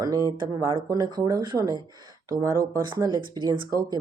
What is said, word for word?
અને તમે બાળકોને ખવડાવશો ને તો મારો પર્સનલ એક્સપિરિયન્સ કહું કે